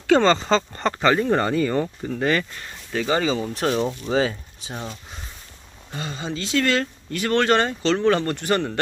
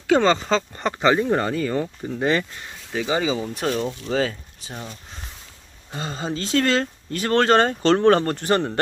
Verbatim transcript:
그렇게 막 확, 확 달린 건 아니에요. 근데 대가리가 멈춰요. 왜? 자, 한 이십 일, 이십오 일 전에 골물 한번 주셨는데